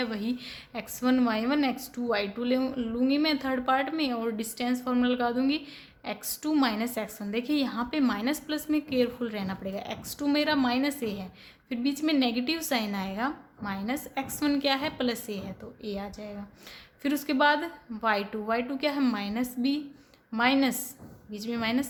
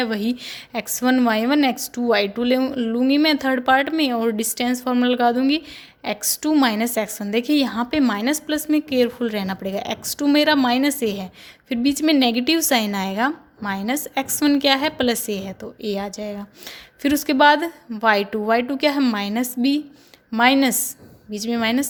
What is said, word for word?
वही x one Y one x to Y to ले लूँगी मैं थर्ड पार्ट में, और डिस्टेंस फॉर्मूला लगा दूँगी x to minus x one. देखिए यहाँ पे माइनस प्लस में केयरफुल रहना पड़ेगा। एक्स टू मेरा माइनस ए है, फिर बीच में नेगेटिव साइन आएगा, माइनस एक्स वन क्या है प्लस ए है तो ए आ जाएगा। फिर उसके बाद वाई टू वाई टू क्या है माइनस बी, माइनस बीच में माइनस